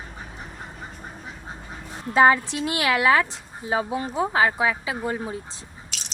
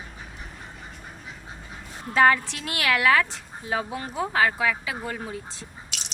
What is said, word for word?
দারচিনি, এলাচ, লবঙ্গ আর কয়েকটা গোলমরিচ।